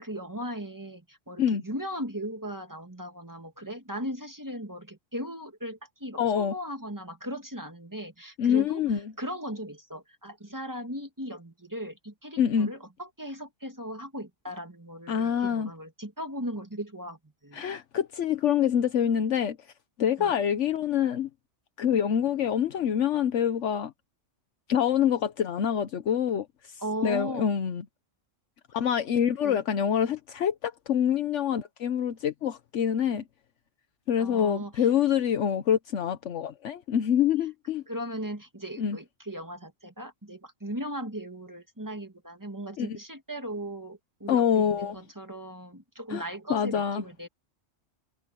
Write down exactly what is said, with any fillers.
그 영화에 뭐 이렇게 음. 유명한 배우가 나온다거나 뭐 그래? 나는 사실은 뭐 이렇게 배우를 딱히 막 어어. 선호하거나 막 그렇진 않은데 그래도 음. 그런 건 좀 있어. '아 이 사람이 이 연기를 이 음음. 캐릭터를 어떻게 해석해서 하고 있다.'라는 거를 이렇게 아. 뭐라 그래 지켜보는 걸 되게 좋아하거든. 그치. 그런 게 진짜 재밌는데 내가 음. 알기로는 그 영국에 엄청 유명한 배우가 나오는 것 같진 않아 가지고 네 어. 음 아마 일부러 그 약간 영화를 살 살짝 독립 영화 느낌으로 찍은 것 같기는 해. 그래서 어. 배우들이 어 그렇진 않았던 것 같네. 그 그러면은 이제 음. 그 그 영화 자체가 이제 막 유명한 배우를 쓴다기보다는 뭔가 진짜 음음. 실제로 우리 옆에 있는 어. 것처럼 쪼끔 날 것의 맞아. 느낌을 내